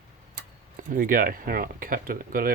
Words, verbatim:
There we go. Alright, got it